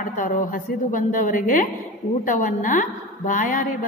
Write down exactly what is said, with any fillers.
ಮಾಡ್ತಾರೋ ಹಸಿದು ಬಂದವರಿಗೆ ಊಟವನ್ನು ಬಾಯಾರಿ